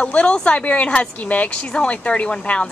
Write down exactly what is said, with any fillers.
A little Siberian Husky mix. She's only thirty-one pounds.